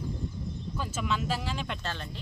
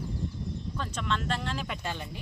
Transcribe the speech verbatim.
కొంచెం మందంగానే పెట్టాలండి.